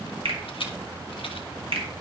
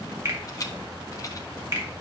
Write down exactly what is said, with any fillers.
(no speech)